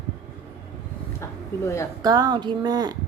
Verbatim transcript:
พี่เลยอ่ะเก้าที่แม่